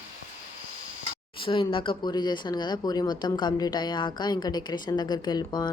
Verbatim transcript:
so ఇందాక పూరి చేశాను కదా, పూరి మొత్తం కంప్లీట్ అయ్యాక ఇంకా డెకరేషన్ దగ్గరికి వెళ్ళిపోయాను